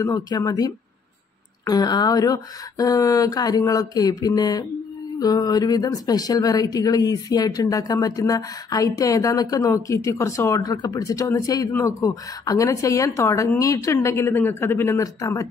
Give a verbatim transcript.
നോക്കിയാൽ മതി. ആ ഒരു കാര്യങ്ങളൊക്കെ പിന്നെ ഒരുവിധം സ്പെഷ്യൽ വെറൈറ്റികൾ ഈസി ആയിട്ട് ഉണ്ടാക്കാൻ പറ്റുന്ന ഐറ്റം ഏതാന്നൊക്കെ നോക്കിയിട്ട് കുറച്ച് ഓർഡറൊക്കെ പിടിച്ചിട്ട് ഒന്ന് ചെയ്ത് നോക്കൂ. അങ്ങനെ ചെയ്യാൻ തുടങ്ങിയിട്ടുണ്ടെങ്കിൽ നിങ്ങൾക്കത് പിന്നെ നിർത്താൻ പറ്റും.